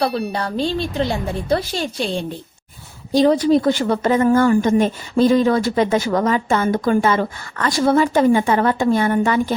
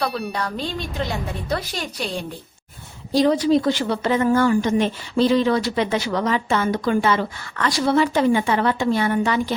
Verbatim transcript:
తప్పకుండా మీ మిత్రులందరితో షేర్ చేయండి. ఈరోజు మీకు శుభప్రదంగా ఉంటుంది. మీరు ఈరోజు పెద్ద శుభవార్త అందుకుంటారు. ఆ శుభవార్త విన్న తర్వాత మీ ఆనందానికి